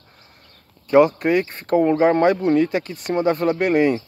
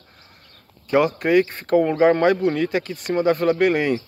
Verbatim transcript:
que eu creio que fica o lugar mais bonito aqui de cima da Vila Belém.